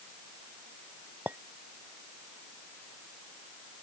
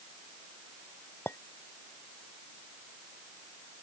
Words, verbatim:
(no speech)